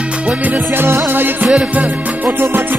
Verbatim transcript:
ومن السيارة يتسرفن اوتوماتيك